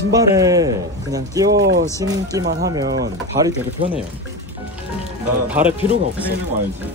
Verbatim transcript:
신발에 그냥 끼워 신기만 하면 발이 되게 편해요. 나 발에 필요가 없어. 거 알지?